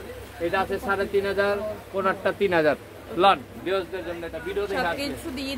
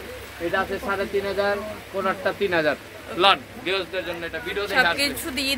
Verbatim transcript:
এটা আছে সাড়ে তিন হাজার, কোনারটা তিন হাজার। লট ভিউয়ারদের জন্য এটা ভিডিও দেখে আসছে। সবকিছু দিয়ে